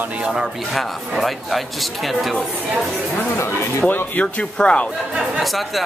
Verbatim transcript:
money on our behalf, but I, I just can't do it. No, no, no. You well, you're too proud. It's not that.